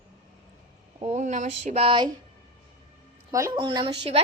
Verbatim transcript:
ওম নমঃ শিবায় বলো, ওম নমঃ শিবায়।